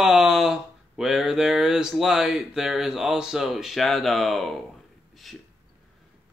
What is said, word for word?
Ah, where there is light, there is also shadow.